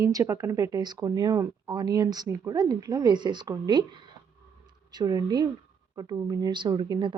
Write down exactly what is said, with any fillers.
వేయించి పక్కన పెట్టేసుకునే ఆనియన్స్ని కూడా దీంట్లో వేసేసుకోండి. చూడండి ఒక టూ మినిట్స్ ఉడికిన